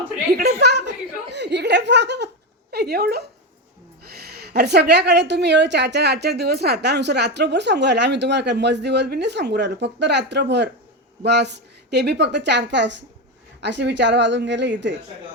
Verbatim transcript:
इकडे पहा, इकडे पहा एवढं. अरे सगळ्याकडे तुम्ही एवढं चार चार आठ चार दिवस राहता, नुसतं रात्रभर सांगू राहिला. आम्ही तुम्हाला काय मस्त दिवस बी नाही सांगू राहिलो, फक्त रात्रभर बस, ते बी फक्त चार तास. असे विचार वाजून गेले इथे.